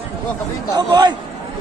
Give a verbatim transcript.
Ô boy.